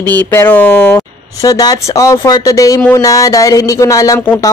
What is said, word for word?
Pero, so that's all for today muna dahil hindi ko na alam kung